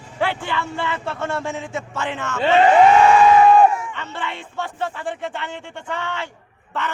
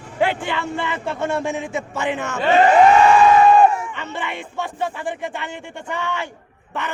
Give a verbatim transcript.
এটি আমরা কখনো মেনে নিতে পারি না। আমরা স্পষ্ট তাদেরকে জানিয়ে দিতে চাই